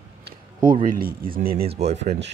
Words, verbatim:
Who really is Nene's boyfriend?